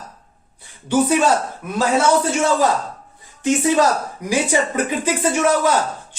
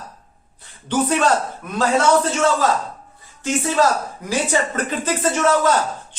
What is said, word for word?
दूसरी बात महिलाओं से जुड़ा हुआ, तीसरी बात नेचर प्रकृति से जुड़ा हुआ,